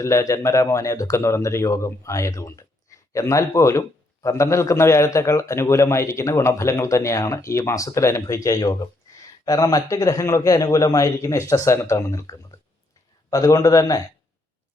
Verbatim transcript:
ജന്മരാമോനെ ദുഃഖം എന്ന് പറയുന്നൊരു യോഗം ആയതുകൊണ്ട്. എന്നാൽ പോലും പന്ത്രണ്ടിൽ നിൽക്കുന്ന വ്യാഴത്തേക്കാൾ അനുകൂലമായിരിക്കുന്ന ഗുണഫലങ്ങൾ തന്നെയാണ് ഈ മാസത്തിൽ അനുഭവിക്കുക യോഗം. കാരണം മറ്റ് ഗ്രഹങ്ങളൊക്കെ അനുകൂലമായിരിക്കുന്ന ഇഷ്ടസ്ഥാനത്താണ് നിൽക്കുന്നത്. അപ്പം അതുകൊണ്ട് തന്നെ